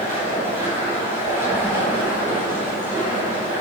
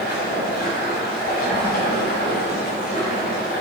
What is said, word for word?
(no speech)